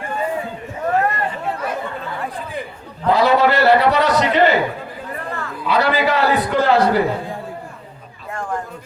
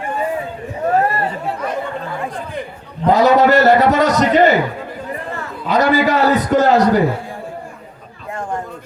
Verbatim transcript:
ভালোভাবে লেখাপড়া শিখে আগামীকাল স্কুলে আসবে।